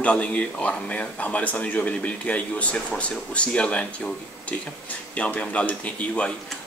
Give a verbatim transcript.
डालेंगे और हमें हमारे सामने जो अवेलेबिलिटी आएगी वो सिर्फ और सिर्फ उसी एयरलाइन की होगी। ठीक है, यहाँ पे हम डाल देते हैं ई वाई